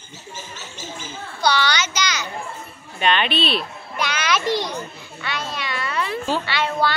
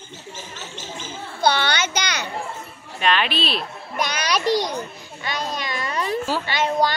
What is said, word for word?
Father. Daddy. Daddy. I am. I want.